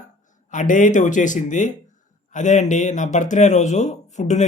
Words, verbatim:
ఆ డే అయితే వచ్చేసింది. అదే అండి నా బర్త్డే రోజు ఫుడ్ని